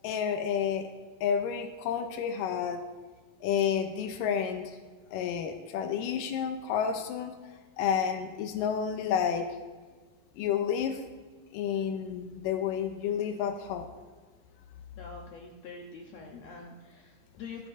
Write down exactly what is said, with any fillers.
e- every country had a different uh, tradition, costumes, and it's not only like you live in the way you live at home.